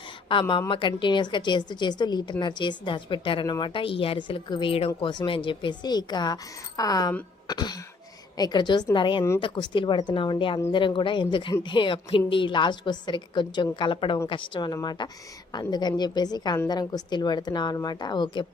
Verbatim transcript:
మా అమ్మ కంటిన్యూస్గా చేస్తూ చేస్తూ లీటర్నర చేసి దాచిపెట్టారనమాట ఈ అరిసెలకు వేయడం కోసమే అని చెప్పేసి. ఇక ఇక్కడ చూస్తున్నారా ఎంత కుస్తీలు పడుతున్నామండి అందరం కూడా, ఎందుకంటే పిండి లాస్ట్కి వచ్చేసరికి కొంచెం కలపడం కష్టం అనమాట. అందుకని చెప్పేసి ఇక అందరం కుస్తీలు పడుతున్నాం అనమాట. ఓకే